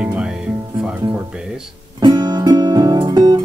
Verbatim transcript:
my five chord bass.